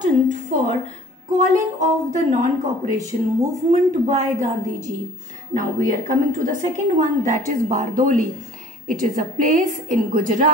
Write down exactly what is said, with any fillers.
for calling of the non-cooperation movement by Gandhiji. Now we are coming to the second one, that is Bardoli. It is a place in Gujarat.